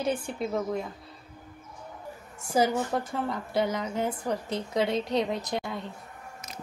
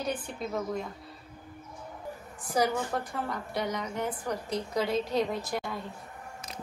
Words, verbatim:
Recipe बघूया। सर्वप्रथम आपल्याला गॅसवरती कढई ठेवायची आहे।